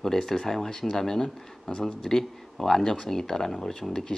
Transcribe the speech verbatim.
레스를 사용하신다면은 선수들이 안정성이 있다라는 걸 좀 느끼실